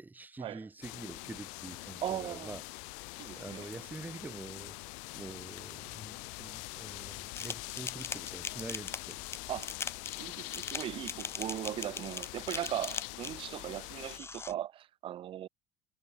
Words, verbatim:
しちじ過ぎ起きるっていう感じだから、まあ、あの休みの日でも、もう、練習するってことはしないようにしてる。あ、いいですね。すごいいい心がけだと思います。やっぱりなんか、土日とか休みの日とか、あの、